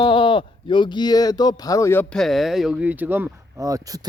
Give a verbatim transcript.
어, 여기에도 바로 옆에 여기 지금 어, 주택